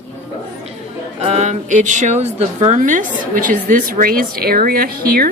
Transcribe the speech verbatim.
Um, it shows the vermis, which is this raised area here.